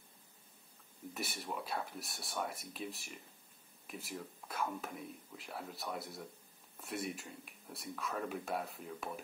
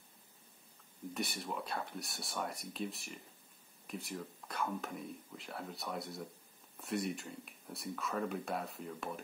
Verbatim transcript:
This is what a capitalist society gives you. It gives you a company which advertises a fizzy drink that's incredibly bad for your body.